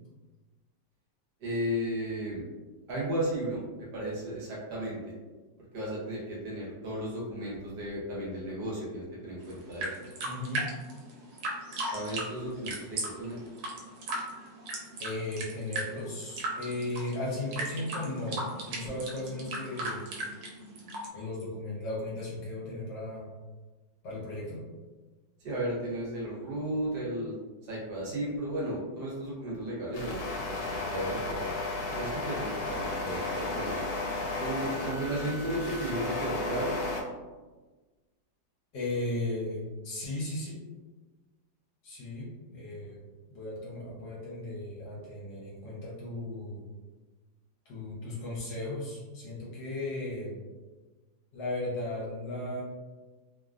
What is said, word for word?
Eh, algo así, bro, me parece exactamente, porque vas a tener que tener todos los documentos de, también del negocio, tienes que tener en cuenta eso. Ujú. ¿Sabes los documentos que hay que tener? Eh, tenerlos eh, al cien por ciento no. ¿Tú sabes cuáles son los que, eh, los documentos, la documentación que debo tener para, para el proyecto? Sí, a ver, tienes el root, el Psycho pero bueno, todos estos documentos legales, ¿no? Obviamente, tienes que tenerlos todos, todos. Con, con relación con lo que tienes que quedar claro. Eh, sí, sí, sí, sí. eh, voy a tomar, voy a tener, a tener en cuenta tu, tu- tus consejos. Siento que la verdad, la